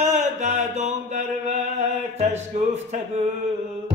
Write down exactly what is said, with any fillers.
در دم در وقتش گفته بود